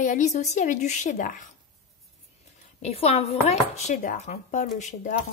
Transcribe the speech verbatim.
réalise aussi avec du cheddar. Mais il faut un vrai cheddar, hein, pas le cheddar